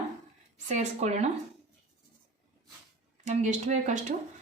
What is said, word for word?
ಸೇರಿಸ್ಕೊಳ್ಳೋಣ. ನಮಗೆ ಎಷ್ಟು ಬೇಕಷ್ಟು